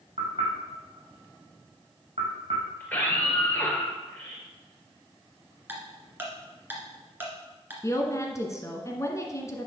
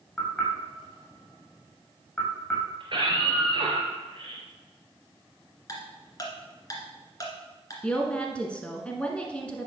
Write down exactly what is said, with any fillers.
The old man did so, and when they came to the